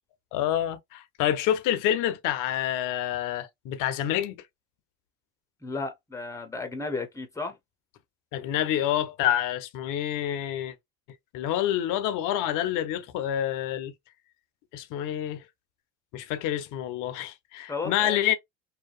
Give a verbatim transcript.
اه طيب، شفت الفيلم بتاع بتاع زمج؟ لا، ده ده اجنبي اكيد، صح؟ اجنبي، اه بتاع اسمه ايه، اللي هو الواد ابو قرعه ده اللي بيدخل آه، اسمه ايه، مش فاكر اسمه والله. ما خلاص، ايا علينا.